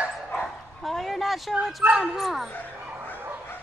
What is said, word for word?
Oh, you're not sure which one, huh?